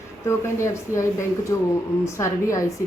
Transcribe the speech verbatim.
ਤੇ ਉਹ ਕਹਿੰਦੇ ਐਫ ਸੀ ਆਈ ਬੈਂਕ ਚੋਂ ਸਰਵੇ ਆਈ ਸੀ